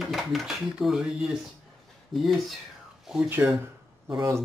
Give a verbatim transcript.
И ключи тоже есть. Есть куча разных.